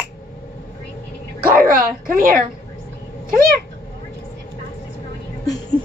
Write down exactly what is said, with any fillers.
Kyra, come here. Come here.